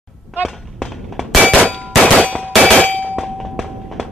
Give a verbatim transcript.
Up.